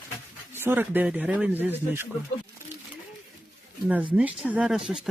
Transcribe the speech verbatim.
сорок дев'ять гривень зі знижкою. На знижці зараз ось